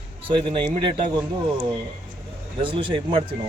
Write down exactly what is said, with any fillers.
So ಇದನ್ನು ಇಮಿಡಿಯೇಟಾಗಿ ಒಂದು ರೆಸಲ್ಯೂಷನ್ ಇದು ಮಾಡ್ತೀವಿ ನಾವು.